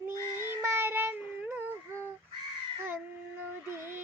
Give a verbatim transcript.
നീ മറന്നുവോ അന്നു